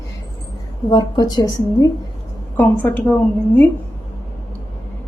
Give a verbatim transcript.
Work వచ్చేసింది, కంఫర్ట్గా ఉండింది.